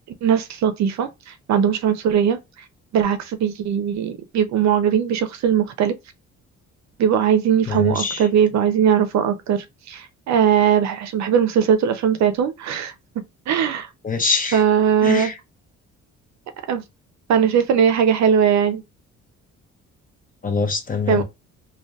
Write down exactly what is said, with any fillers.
ناس لطيفة، ما عندهمش عنصرية. بالعكس بي... بيبقوا معجبين بشخص المختلف، بيبقوا عايزين يفهموا اكتر، ماشي. بيبقوا عايزين يعرفوا اكتر. آه بح- عشان بحب المسلسلات والافلام بتاعتهم. ف... ماشي. فانا شايفة ان هي حاجة حلوة يعني. خلاص تمام. فاهم.